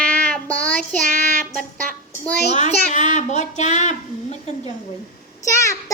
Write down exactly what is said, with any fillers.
bò cha bò bò cha bò cha mấy kênh chân quỷ cha